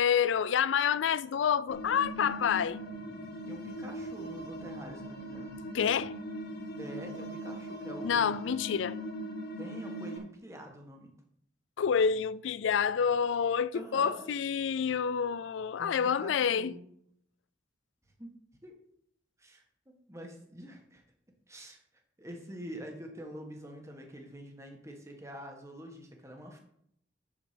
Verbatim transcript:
E a maionese do ovo? Ai, papai. Tem um Pikachu no terrário, se não me engano. Quê? É, tem um Pikachu que é o... Não, mentira. Tem, é o Coelhinho Pilhado o nome. Coelhinho Pilhado, que fofinho. Ai, eu amei. Mas esse aí tem um lobisomem também que ele vende na N P C, que é a zoologista, que ela é uma